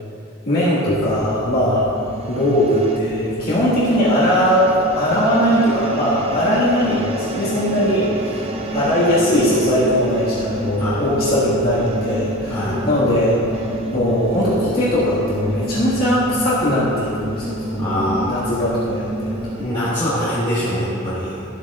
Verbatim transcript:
麺とか、まあ、道具って基本的に洗う、洗わないというか、まあ、洗えないんですね。そんなに洗いやすい素材でもないし、あの大きさでもないので、はい、なので、もう本当、コテとかってめちゃめちゃ臭くなっていくんですよ、夏場とかやってると。夏は大変でしょうね。